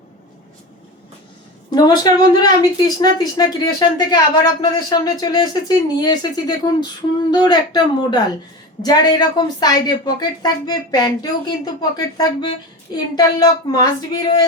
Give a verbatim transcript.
नमस्कार बंधुरा आमी तृष्णा तृष्णा क्रिएशन থেকে আবার আপনাদের সামনে চলে এসেছি নিয়ে এসেছি দেখুন সুন্দর একটা মডেল যার এরকম সাইডে পকেট থাকবে প্যান্টেও কিন্তু পকেট থাকবে ইন্টারলক মাস্ট বি রয়েছে